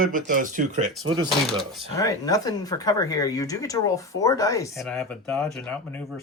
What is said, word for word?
Good with those two crits. We'll just leave those. All right, nothing for cover here. You do get to roll four dice. And I have a dodge and outmaneuver